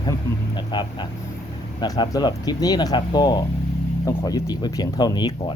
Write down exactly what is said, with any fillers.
นะครับนะครับสำหรับคลิปนี้นะครับก็ต้องขอยุติไว้เพียงเท่านี้ก่อน